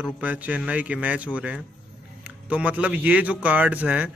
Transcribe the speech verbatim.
रुपए चेन्नई के मैच हो रहे हैं। तो मतलब ये जो कार्ड्स हैं